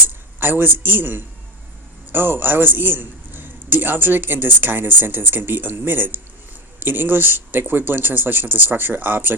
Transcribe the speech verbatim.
I was eaten. Oh, I was eaten. The object in this kind of sentence can be omitted. In English, the equivalent translation of the structure object